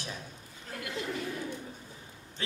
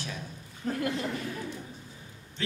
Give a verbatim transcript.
钱。